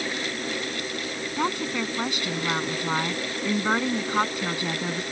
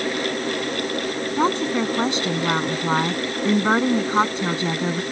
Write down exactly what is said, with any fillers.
That's a fair question, Blount replied, inverting the cocktail jug over